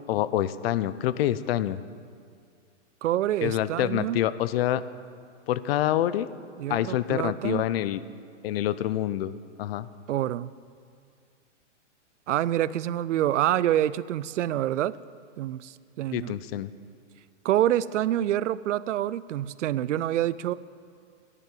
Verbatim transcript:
O o estaño, creo que hay estaño, Cobre, que es la estaño, alternativa. O sea, por cada ore hay su hierro, plata, alternativa en el en el otro mundo. Ajá. oro. Ay, mira que se me olvidó. Ah, yo había dicho tungsteno, ¿verdad? Sí, Tungsteno. tungsteno. Cobre, estaño, hierro, plata, oro y tungsteno. Yo no había dicho